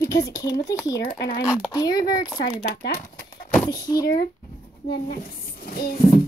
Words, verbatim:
because it came with a heater, and I'm very, very excited about that. The heater. Then next is